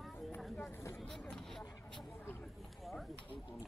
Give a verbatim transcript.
Thank you.